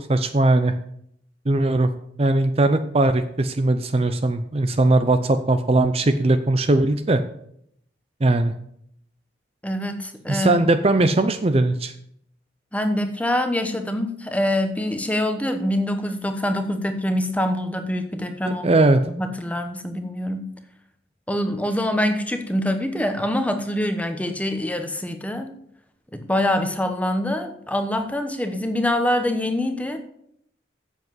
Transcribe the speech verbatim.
Saçma yani. Bilmiyorum. Yani internet bari kesilmedi sanıyorsam. İnsanlar WhatsApp'tan falan bir şekilde konuşabildi de. Yani. Evet. e, Sen deprem yaşamış mıydın hiç? Ben deprem yaşadım. E, bir şey oldu ya, bin dokuz yüz doksan dokuz depremi, İstanbul'da büyük bir deprem olmuştu. Evet. Hatırlar mısın bilmiyorum. O, o zaman ben küçüktüm tabii de, ama hatırlıyorum yani, gece yarısıydı. Bayağı bir sallandı. Allah'tan şey, bizim binalar da yeniydi.